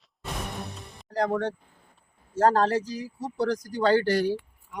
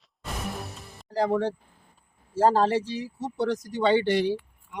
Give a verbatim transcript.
त्यामुळे या नाल्याची खूप परिस्थिती वाईट आहे.